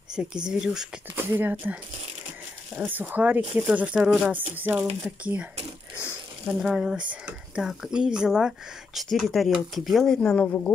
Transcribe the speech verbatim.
Всякие зверюшки тут, зверята. Сухарики тоже второй раз взяла он такие. Понравилось. Так, и взяла четыре тарелки белые на Новый год.